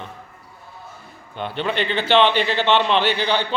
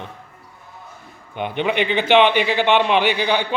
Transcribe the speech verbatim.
ਹਾਂ ਜਬੜਾ ਇੱਕ ਇੱਕ ਚਾਰ ਇੱਕ ਇੱਕ ਤਾਰ ਮਾਰਦੇ ਇੱਕ ਇੱਕ